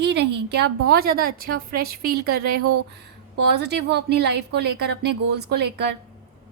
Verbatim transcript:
ही नहीं कि आप बहुत ज़्यादा अच्छा फ्रेश फील कर रहे हो, पॉजिटिव हो अपनी लाइफ को लेकर, अपने गोल्स को लेकर,